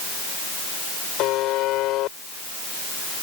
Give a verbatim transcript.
(no speech)